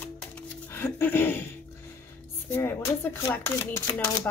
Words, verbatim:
Spirit, what does the collective need to know about